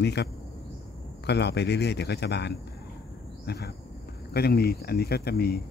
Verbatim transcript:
นี่ครับก็รอไปเรื่อยๆเดี๋ยวก็จะบานนะครับก็ยังมีอันนี้ก็จะมี